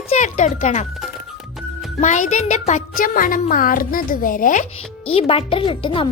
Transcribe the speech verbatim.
ചേർത്തെടുക്കണം. മൈദന്റെ പച്ച മണം മാറുന്നത് വരെ ഈ ബട്ടറിലിട്ട് നമ്മൾ